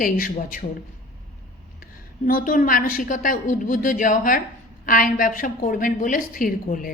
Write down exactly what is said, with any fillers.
তেইশ বছর। নতুন মানসিকতায় উদ্বুদ্ধ জওহর আইন ব্যবসা করবেন বলে স্থির করলেন।